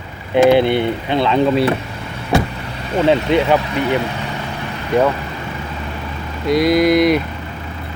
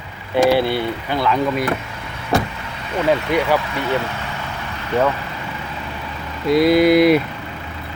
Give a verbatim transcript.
เอ้นี่ข้างหลังก็มีโอ้แน่นเสียครับ บี เอ็ม เดี๋ยวเอ